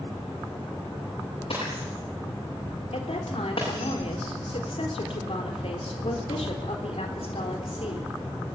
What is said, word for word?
At that time, Honorius, successor to Boniface, was bishop of the Apostolic See.